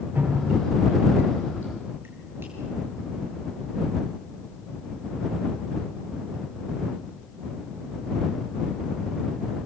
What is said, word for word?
(no speech)